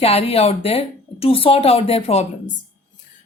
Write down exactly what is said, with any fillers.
carry out their, to sort out their problems.